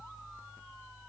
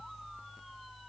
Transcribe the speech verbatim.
(no speech)